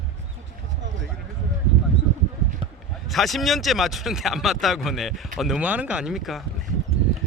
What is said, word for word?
사십 년째 맞추는데 안 맞다고. 네. 어, 너무하는 거 아닙니까? 네.